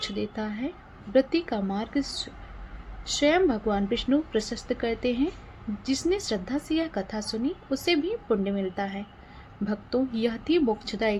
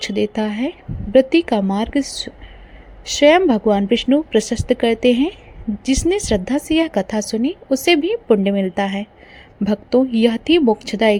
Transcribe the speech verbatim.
मोक्ष देता है। वृत्ति का मार्ग स्वयं भगवान विष्णु प्रशस्त करते हैं। जिसने श्रद्धा से यह कथा सुनी उसे भी पुण्य मिलता है। भक्तों, यह थी मोक्षदायी